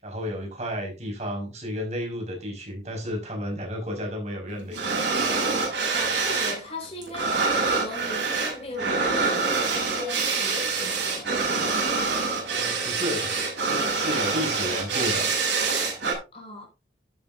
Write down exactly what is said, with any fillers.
然后有一块地方是一个内陆的地区，但是他们两个国家都没有认领。对，它是应该可能你例如不是，是有历史缘故的。哦，